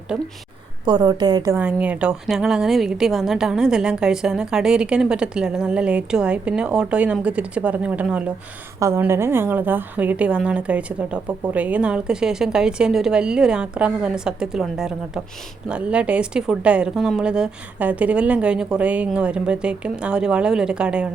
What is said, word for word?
ും പൊറോട്ടയായിട്ട് വാങ്ങി കേട്ടോ. ഞങ്ങളങ്ങനെ വീട്ടിൽ വന്നിട്ടാണ് ഇതെല്ലാം കഴിച്ചത്. തന്നെ കടയിരിക്കാനും പറ്റത്തില്ലല്ലോ, നല്ല ലേറ്റുമായി. പിന്നെ ഓട്ടോയിൽ നമുക്ക് തിരിച്ച് പറഞ്ഞു വിടണമല്ലോ, അതുകൊണ്ട് തന്നെ ഞങ്ങളിതാ വീട്ടിൽ വന്നാണ് കഴിച്ചത് കേട്ടോ. അപ്പോൾ കുറേ നാൾക്ക് ശേഷം കഴിച്ചതിൻ്റെ ഒരു വലിയൊരു ആക്രാന്തം തന്നെ സത്യത്തിലുണ്ടായിരുന്നു കേട്ടോ. നല്ല ടേസ്റ്റി ഫുഡായിരുന്നു. നമ്മളിത് തിരുവല്ലം കഴിഞ്ഞ് കുറേ ഇങ്ങ് വരുമ്പോഴത്തേക്കും ആ ഒരു വളവിലൊരു കടയുണ്ട്,